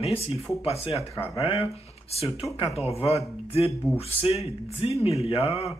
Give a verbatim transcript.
S'il faut passer à travers, surtout quand on va débourser dix milliards